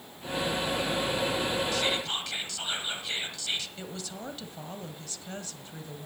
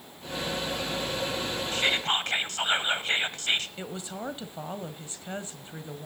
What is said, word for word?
It was hard to follow his cousin through the